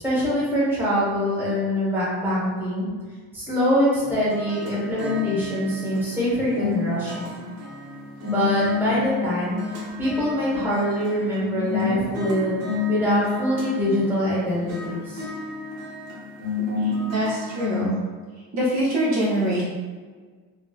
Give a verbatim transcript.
especially for travel and ba- banking. Slow and steady implementation seems safer than rushing. But by the time, people might hardly remember life with, without fully digital identities. That's true. The future generation